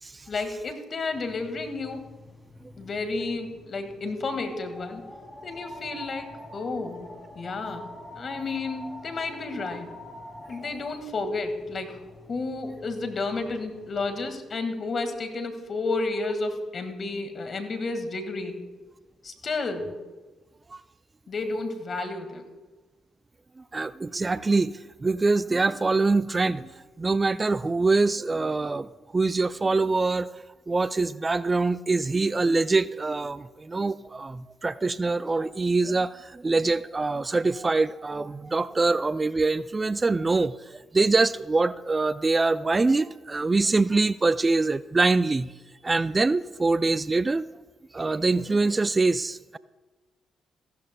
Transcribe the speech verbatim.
Like if they are delivering you very like informative one, then you feel like, oh yeah, I mean they might be right. But they don't forget like who is the dermatologist and who has taken a four years of M B, uh, M B B S degree. Still, they don't value them. Uh, exactly, because they are following trend. No matter who is uh, who is your follower, what's his background, is he a legit um, you know uh, practitioner, or he is a legit uh, certified um, doctor, or maybe an influencer? No, they just what uh, they are buying it. Uh, we simply purchase it blindly, and then four days later, uh, the influencer says